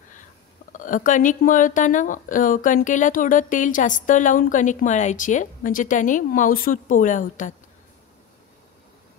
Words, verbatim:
कणिक मळताना कणकेला थोडं तेल जास्त लावून कणिक मळायची आहे, म्हणजे त्याने मऊसूत पोळ्या होतात.